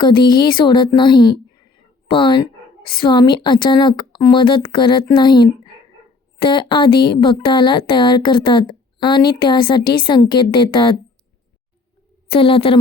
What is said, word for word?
कधीही सोडत नाही. पण स्वामी अचानक मदत करत नाहीत. ते आधी भक्ताला तयार करतात आणि त्यासाठी संकेत देतात. चला तर